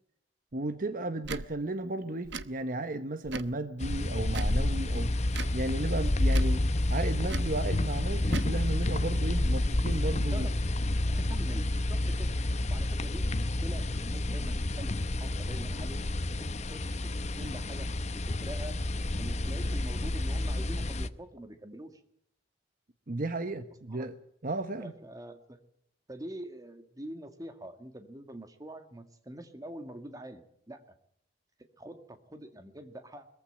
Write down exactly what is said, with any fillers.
وتبقى بتدخل لنا برضو ايه يعني عائد مثلا مادي او معنوي، او يعني نبقى يعني عائد مادي وعائد معنوي، اللي احنا نبقى برضو ايه مبسوطين برضو. وما بيكملوش. دي حقيقة. دي... اه فعلا. فدي دي نصيحة، انت بالنسبة لمشروعك ما تستناش في الاول مردود عالي، لا خد طب خد يعني ابدأ حق